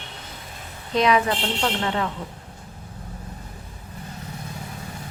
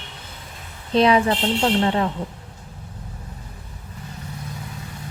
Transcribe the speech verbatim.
हे आज आपण बघणार आहोत.